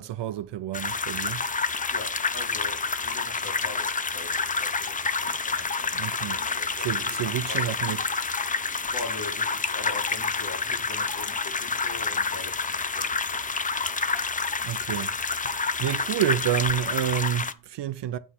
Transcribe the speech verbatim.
zu Hause peruanisch bei dir? Ja, also in dem Fall okay. Ceviche noch nicht. Boah, nee, das ist aber wahrscheinlich so auch nicht, sondern so ein Chicken so und alles. Okay. Nee, cool, dann ähm, vielen, vielen Dank.